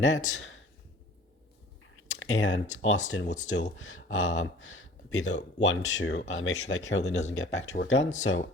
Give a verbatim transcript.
net, and Austin would still um, be the one to uh, make sure that Carolyn doesn't get back to her gun. So